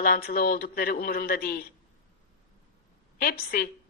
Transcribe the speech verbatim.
bağlantılı oldukları umurumda değil. Hepsi.